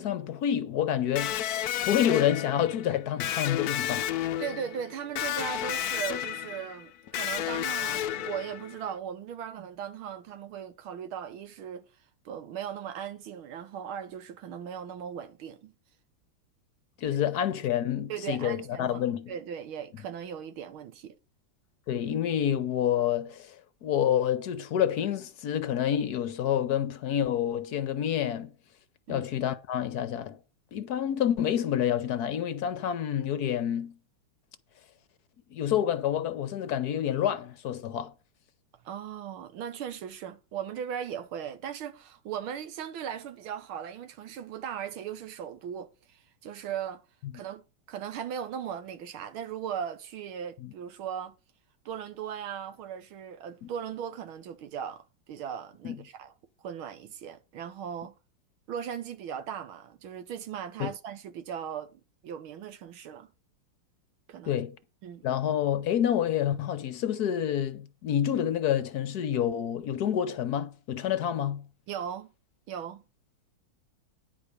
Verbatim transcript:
上不会有，我感觉不会有人想要住在当趟这个地方。对对对，他们这边都是就是可能当趟，我也不知道，我们这边可能当趟他们会考虑到，一是不没有那么安静，然后二就是可能没有那么稳定。就是安全对对，是一个比较安全方面，大的问题。对对，也可能有一点问题。对，因为我我就除了平时可能有时候跟朋友见个面，要嗯去当趟一下下，一般都没什么人要去当趟，因为当趟有点，有时候我感我感我甚至感觉有点乱，说实话。哦，那确实是我们这边儿也会，但是我们相对来说比较好了，因为城市不大，而且又是首都，就是可能可能还没有那么那个啥。但如果去，比如说多伦多呀，或者是呃多伦多，可能就比较比较那个啥混乱一些。然后洛杉矶比较大嘛，就是最起码它对算是比较有名的城市了，可能就对，嗯。然后诶，那我也很好奇，是不是你住的那个城市有有中国城吗？有 Chinatown 吗？有有。